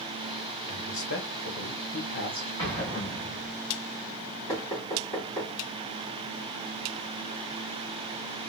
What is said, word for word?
and respect for the weekly past forevermore.